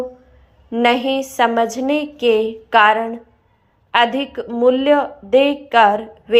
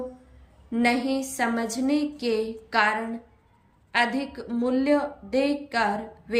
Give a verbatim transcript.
नहीं समझने के कारण अधिक मूल्य देकर वे